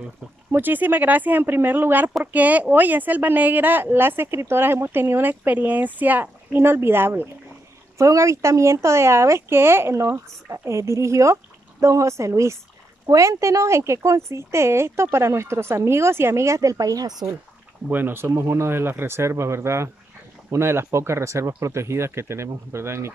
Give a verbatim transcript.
Muchísimas gracias en primer lugar porque hoy en Selva Negra las escritoras hemos tenido una experiencia inolvidable. Fue un avistamiento de aves que nos eh, dirigió don José Luis. Cuéntenos en qué consiste esto para nuestros amigos y amigas del País Azul. Bueno, somos una de las reservas, ¿verdad? Una de las pocas reservas protegidas que tenemos, ¿verdad? En